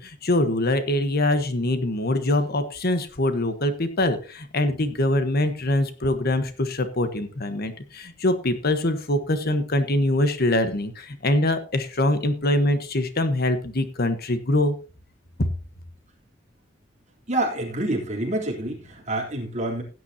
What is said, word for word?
So rural areas need more job options for local people, and the government runs programs to support employment. So people should focus on continuous learning, and a strong employment system help the country grow. Yeah, agree, very much agree. Uh, employment